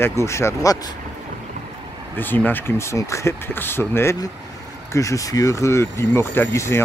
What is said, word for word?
À gauche et à droite, des images qui me sont très personnelles, que je suis heureux d'immortaliser